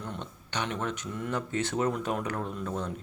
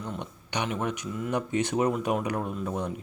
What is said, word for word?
మొత్తాన్ని కూడా చిన్న పీస్ కూడా ఉంటా వంటలో కూడా ఉండకూడదండి.